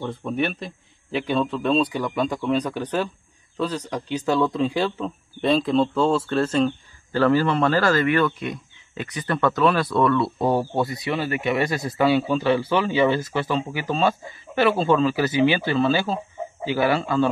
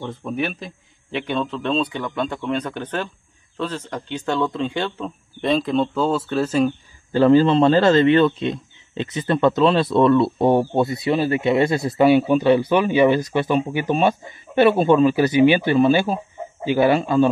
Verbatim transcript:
correspondiente, ya que nosotros vemos que la planta comienza a crecer. Entonces aquí está el otro injerto. Vean que no todos crecen de la misma manera, debido a que existen patrones o, o posiciones de que a veces están en contra del sol y a veces cuesta un poquito más, pero conforme el crecimiento y el manejo llegarán a normal.